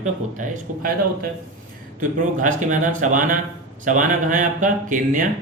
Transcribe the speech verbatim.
होता है, इसको फायदा होता है। तो प्रमुख घास के मैदान सवाना, सवाना कहाँ है आपका? केन्या